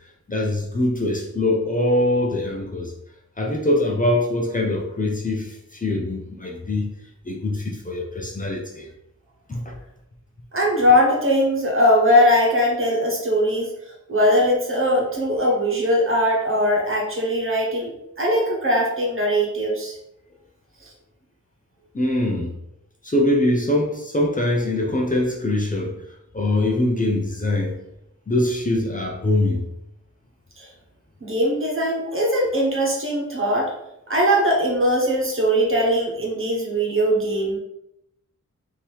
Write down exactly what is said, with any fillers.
that is good to explore all the angles. Have you thought about what kind of creative field might be a good fit for your personality? I'm drawn to things uh, where I can tell a stories, whether it's uh, through a visual art or actually writing. I like a crafting narratives. Hmm. So maybe some sometimes in the content creation or even game design, those fields are booming. Game design is an interesting thought. I love the immersive storytelling in these video games.